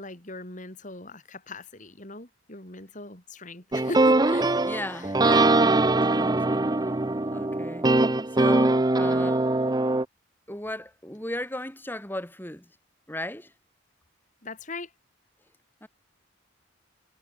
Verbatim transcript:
like your mental uh, capacity, you know, your mental strength. Yeah. Okay. So, uh, what we are going to talk about food, right? That's right.